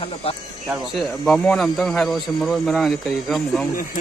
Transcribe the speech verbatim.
Bamon, I'm done. I was a Moro Marang, the Kayam.